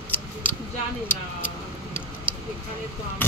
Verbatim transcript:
জানি না, এখানে তো আমি